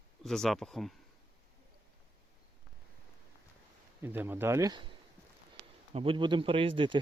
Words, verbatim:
за запахом. Йдемо далі. Мабуть, будемо переїздити.